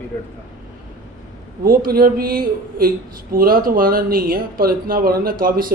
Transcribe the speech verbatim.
period था वो period भी एक पूरा तो वर्णन नहीं है पर इतना वर्णन है काफ़ी